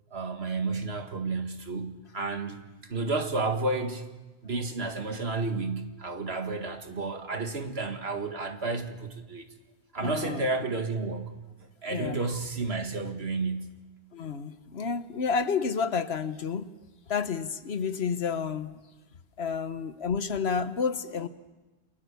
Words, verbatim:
uh, my emotional problems too. And you know, just to avoid being seen as emotionally weak, I would avoid that too. But at the same time, I would advise people to do it. I'm not saying therapy doesn't work. I don't Yeah. just see myself doing it. Yeah, yeah, I think it's what I can do. That is, if it is um, um, emotional, both